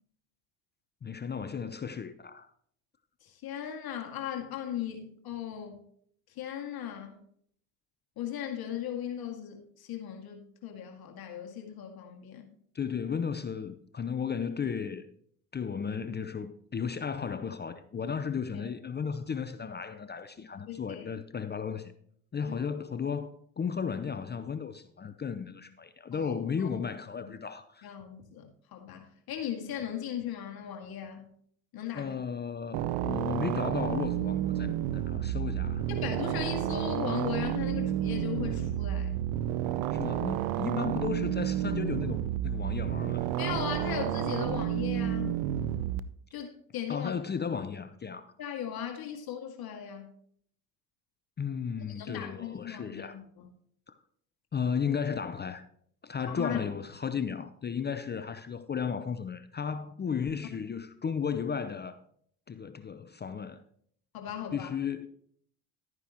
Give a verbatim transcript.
没事，那我现在测试一下。天呐，啊哦你哦天呐，我现在觉得这 Windows 系统就特别好，打游戏特方便。对对，Windows 可能我感觉对对我们就是游戏爱好者会好一点。我当时就选择 对 Windows 既能写代码，又能打游戏，还能做这对对乱七八糟东西。而且好像好多工科软件好像 Windows 好像更那个什么一点，但是我没用过 哦，Mac，我也不知道。这样子，好吧。哎，你现在能进去吗？那网页能打开？呃，我没找到洛河王国在在哪儿，搜一下。在百度上一搜“洛克王国”，然后它那个主页就会出来。是的，一般不都是在四三九九那个那个网页玩吗？没有啊，它有自己的网页呀、就点进哦，它网有自己的网页啊，这样。页有啊，就一搜就出来了呀。你嗯，对，能打开我我那个网试一下。页吗？呃，应该是打不开，他转了有好几秒。对，应该是还是个互联网封锁的人，他不允许就是中国以外的这个这个访问，好吧，好必吧，须。